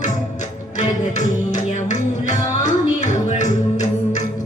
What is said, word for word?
ಪ್ರಗತಿಯ ಮೂಲ